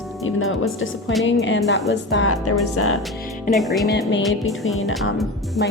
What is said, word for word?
even though it was disappointing, and that was that there was a, an agreement made between um, my